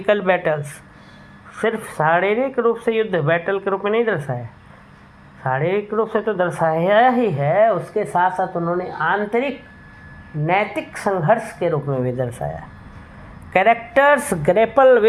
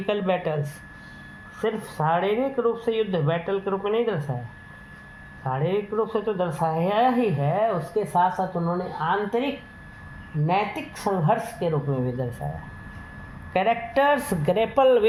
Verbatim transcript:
Physical battles, सिर्फ शारीरिक रूप से युद्ध बैटल के रूप में नहीं दर्शाया, शारीरिक रूप से तो दर्शाया ही है, उसके साथ साथ उन्होंने आंतरिक नैतिक संघर्ष के रूप में भी दर्शाया। Characters grapple